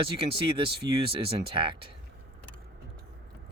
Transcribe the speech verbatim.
As you can see, this fuse is intact.